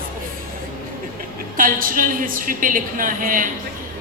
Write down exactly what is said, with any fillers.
cultural history पे लिखना है,